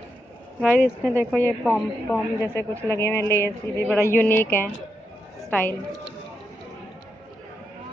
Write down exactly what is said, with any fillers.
Guys इसमें देखो ये पॉम पॉम जैसे कुछ लगे हुए हैं लेस, ये भी बड़ा यूनिक है स्टाइल।